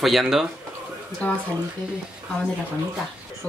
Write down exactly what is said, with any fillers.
Follando. ¿Qué va a salir, bebé? ¿A dónde la bonita?